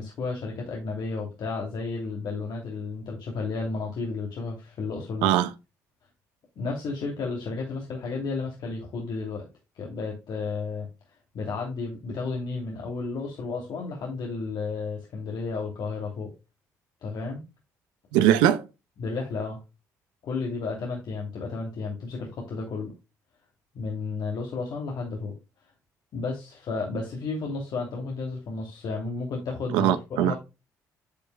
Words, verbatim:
سواها شركات أجنبية وبتاع، زي البالونات اللي أنت بتشوفها، اللي هي المناطيد اللي بتشوفها في الأقصر دي. اه. نفس الشركة، الشركات اللي ماسكة الحاجات دي هي اللي ماسكة اليخوت دي دلوقتي. ك- بقت آه، بتعدي بتاخد النيل من أول الأقصر وأسوان لحد الإسكندرية أو القاهرة فوق. أنت فاهم؟ دي الرحلة. دي الرحلة اه. كل دي بقى تمن أيام، تبقى تمن أيام تمسك الخط ده كله من الأقصر وأسوان لحد فوق. بس ف بس في في النص بقى، أنت ممكن تنزل في النص، يعني ممكن تاخد اه. انا تروحها.